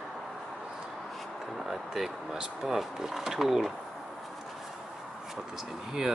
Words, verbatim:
Then I take my spark plug tool, what is in here.